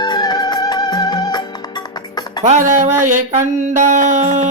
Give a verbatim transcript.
பறவையை கண்டான்.